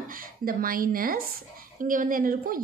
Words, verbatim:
இந்த மைனஸ் இங்கே வந்து என்ன இருக்கும்